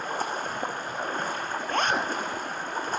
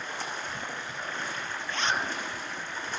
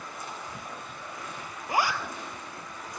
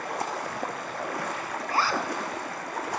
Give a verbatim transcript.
(no speech)